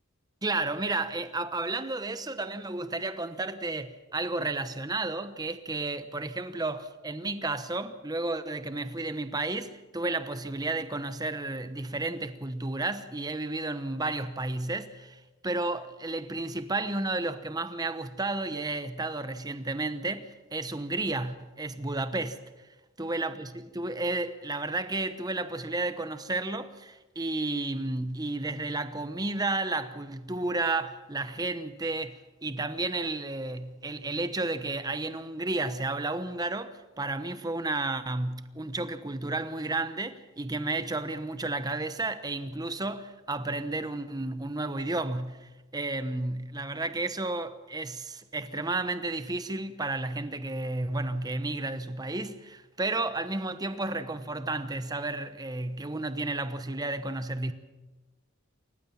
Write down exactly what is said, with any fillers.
Claro, mira, eh, a- hablando de eso, también me gustaría contarte algo relacionado, que es que, por ejemplo, en mi caso, luego de que me fui de mi país, tuve la posibilidad de conocer diferentes culturas y he vivido en varios países, pero el principal y uno de los que más me ha gustado y he estado recientemente es Hungría, es Budapest. Tuve la, posi- tuve, eh, la verdad que tuve la posibilidad de conocerlo y, y desde la comida, la cultura, la gente y también el, eh, el- el hecho de que ahí en Hungría se habla húngaro, para mí fue una, un choque cultural muy grande y que me ha hecho abrir mucho la cabeza e incluso aprender un, un nuevo idioma. Eh, la verdad que eso es extremadamente difícil para la gente que, bueno, que emigra de su país, pero al mismo tiempo es reconfortante saber eh, que uno tiene la posibilidad de conocer.